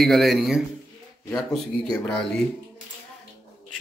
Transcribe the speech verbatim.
Galerinha, já consegui quebrar ali.